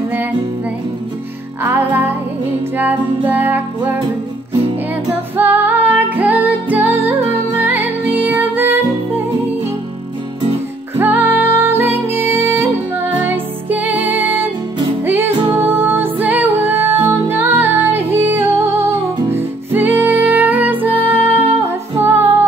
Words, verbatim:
anything. I like driving backward in the fog, 'cause it doesn't remind me of anything. Crawling in my skin, these wounds, they will not heal. Fear is how I fall.